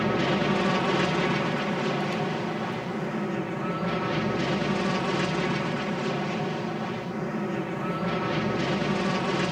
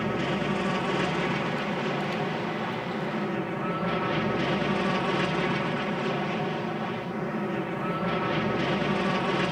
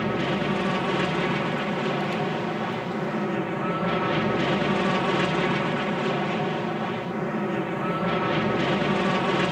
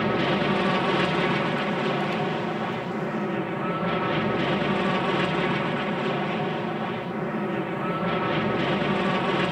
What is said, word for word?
(no speech)